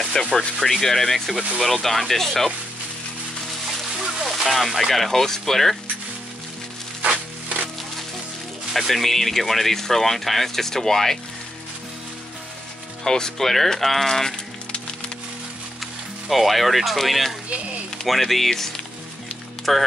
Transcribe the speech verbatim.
That stuff works pretty good. I mix it with a little Dawn dish soap. Um, I got a hose splitter. I've been meaning to get one of these for a long time. It's just a Y. Hose splitter. Um, oh, I ordered Trelina one of these